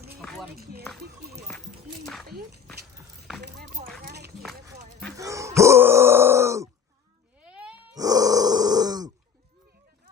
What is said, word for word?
อ้วนขี่พี่ขี่นิ่งติ๊กเป็นแม่พลอยนะให้ขี่แม่พลอย